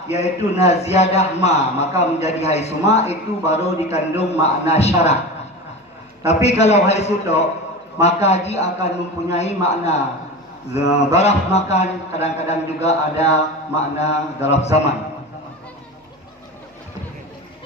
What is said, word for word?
yaitu naziyadah ma, maka menjadi hai suma, itu baru dikandung makna syarah. Tapi kalau hai sudo, maka ji akan mempunyai makna zaraf makan, kadang-kadang juga ada makna zaraf zaman.